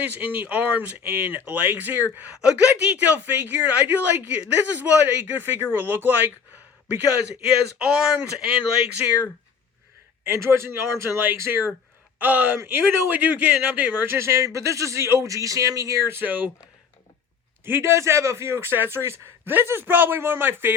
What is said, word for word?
in the arms and legs here. A good detailed figure. I do like, this is what a good figure will look like, because he has arms and legs here, and joints in the arms and legs here. Um, even though we do get an updated version of Sammy, but this is the O G Sammy here, so he does have a few accessories. This is probably one of my favorite